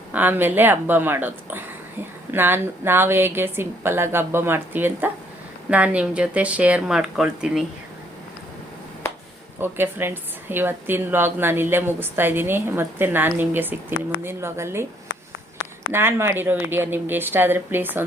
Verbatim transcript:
ಆಮೇಲೆ ಹಬ್ಬ ಮಾಡೋದು. ನಾನು ನಾವು ಹೇಗೆ ಸಿಂಪಲ್ಲಾಗಿ ಹಬ್ಬ ಮಾಡ್ತೀವಿ ಅಂತ ನಾನು ನಿಮ್ಮ ಜೊತೆ ಶೇರ್ ಮಾಡ್ಕೊಳ್ತೀನಿ. ಓಕೆ ಫ್ರೆಂಡ್ಸ್, ಇವತ್ತಿನ ವ್ಲಾಗ್ ನಾನು ಇಲ್ಲೇ ಮುಗಿಸ್ತಾ ಇದ್ದೀನಿ. ಮತ್ತೆ ನಾನು ನಿಮಗೆ ಸಿಗ್ತೀನಿ ಮುಂದಿನ ವ್ಲಾಗಲ್ಲಿ. ನಾನು ಮಾಡಿರೋ ವಿಡಿಯೋ ನಿಮಗೆ ಇಷ್ಟ ಆದರೆ ಪ್ಲೀಸ್